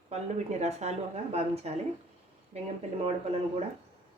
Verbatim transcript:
పళ్ళు వీటిని రసాలుగా భావించాలి. బెంగంపల్లి మామిడి పళ్ళను కూడా